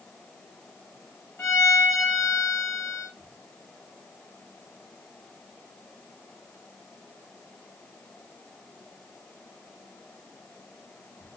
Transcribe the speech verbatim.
(no speech)